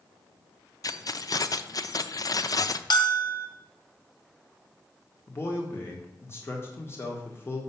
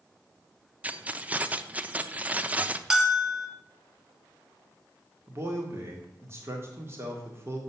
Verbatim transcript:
The boy obeyed and stretched himself at full